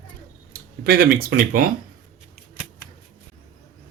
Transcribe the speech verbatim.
இப்போ இதை மிக்ஸ் பண்ணிப்போம்.